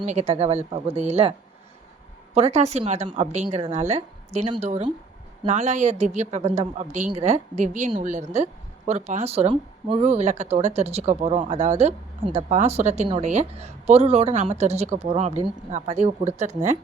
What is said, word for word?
ஆன்மீக தகவல் பகுதியில் புரட்டாசி மாதம் அப்படிங்கிறதுனால தினம்தோறும் நாலாயிரம் திவ்ய பிரபந்தம் அப்படிங்கிற திவ்ய நூலிலிருந்து ஒரு பாசுரம் முழு விளக்கத்தோடு தெரிஞ்சுக்க போகிறோம். அதாவது அந்த பாசுரத்தினுடைய பொருளோடு நாம் தெரிஞ்சுக்க போகிறோம் அப்படின்னு நான் பதிவு கொடுத்துருந்தேன்.